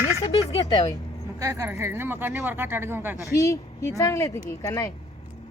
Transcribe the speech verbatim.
नुसतं बीज घेताय वय. मग काय करायचं? निमका निवार काटाड घेऊन काय करायचं? ही ही चांगली आहे की का नाही?